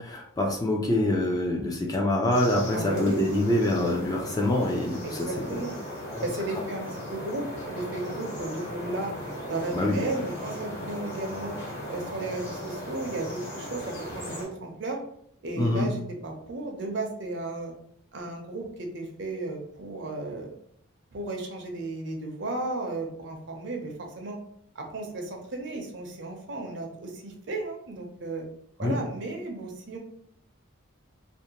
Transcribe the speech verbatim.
par se moquer, heu, de ses camarades, après ça peut dériver vers, heu, du harcèlement et du coup ça c'est pas Bah, c'est l'effet un petit peu groupe, l'effet groupe de on l'a dans la vie Bah oui. réelle, de plus en plus également, heu, sur les réseaux sociaux, il y a d'autres choses, ça peut prendre une autre ampleur et Mmh là, mh. j'étais pas pour. De base, c'était un un groupe qui était fait, heu, pour, heu, pour échanger les les devoirs, heu, pour informer, mais forcément, après on se laisse entraîner, ils sont aussi enfants, on a aussi fait, hein, donc heu, voilà, Oui. mais bon si on